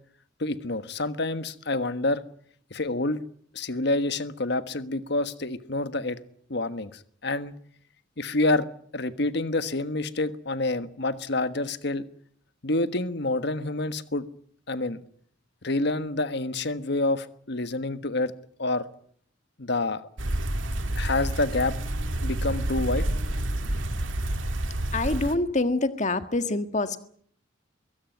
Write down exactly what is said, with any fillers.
to ignore. Sometimes I wonder if a old civilization collapsed because they ignore the earth warnings, and if we are repeating the same mistake on a much larger scale, do you think modern humans could, I mean, relearn the ancient way of listening to earth, or the has the gap become too wide? I don't think the gap is impos-